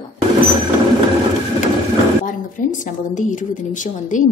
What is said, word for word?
பாருங்க ஃப்ரெண்ட்ஸ், நம்ம வந்து இருபது நிமிஷம் வந்து